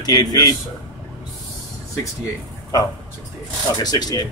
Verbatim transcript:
fifty-eight feet? Yes, sixty-eight. Oh. sixty-eight. Okay, sixty-eight.